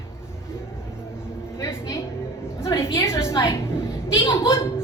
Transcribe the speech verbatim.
Fierce, eh? Ano sa man, fierce or smile? Tingog good!